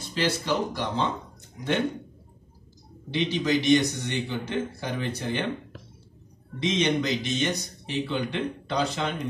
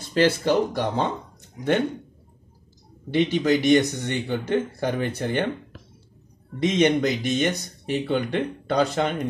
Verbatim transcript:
space curve gamma, then dt by ds is equal to curvature n, dn by ds equal to torsion